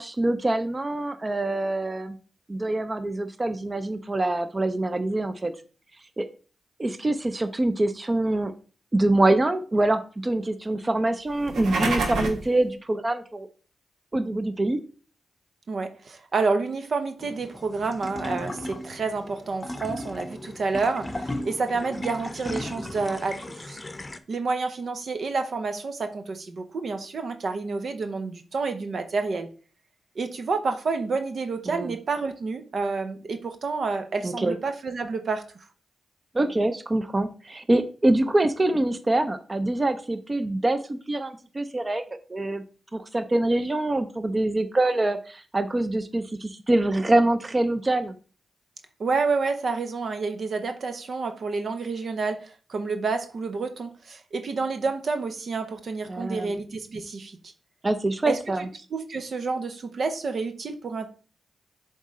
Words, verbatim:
Localement, heu, doit y avoir des obstacles, j'imagine, pour la pour la généraliser, en fait. Et est-ce que c'est surtout une question de moyens ou alors plutôt une question de formation ou d'uniformité du programme pour au niveau du pays? Ouais. Alors l'uniformité des programmes, hein, heu, c'est très important en France, on l'a vu tout à l'heure et ça permet de garantir les chances de à tous. Les moyens financiers et la formation, ça compte aussi beaucoup, bien sûr, hein, car innover demande du temps et du matériel. Et tu vois, parfois, une bonne idée locale Mmh. n'est pas retenue, hem et pourtant, heu, elle semble OK. pas faisable partout. OK, je comprends. Et et du coup, est-ce que le ministère a déjà accepté d'assouplir un petit peu ces règles, heu, pour certaines régions ou pour des écoles, heu, à cause de spécificités vraiment très locales? Ouais, ouais, ouais, tu as raison, hein, il y a eu des adaptations, heu, pour les langues régionales, comme le basque ou le breton. Et puis dans les dom-toms aussi, hein, pour tenir compte des Ah. réalités spécifiques. Ah, c'est chouette Est-ce que tu ça. trouves que ce genre de souplesse serait utile pour un